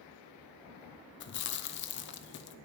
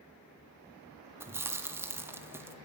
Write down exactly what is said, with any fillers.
(no speech)